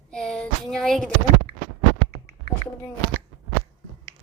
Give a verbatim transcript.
Ee, dünyaya gidelim. Başka bir dünya.